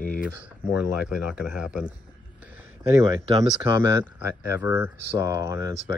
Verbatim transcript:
Eve, more than likely not going to happen. Anyway, dumbest comment I ever saw on an inspection.